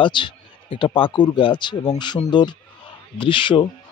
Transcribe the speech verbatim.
গাছ, একটা পাকুর গাছ এবং সুন্দর দৃশ্য